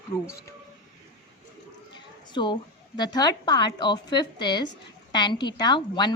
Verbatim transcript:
proved. So the third part of fifth is tan theta one